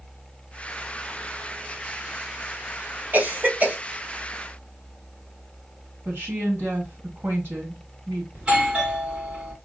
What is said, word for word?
But she and death acquainted, meet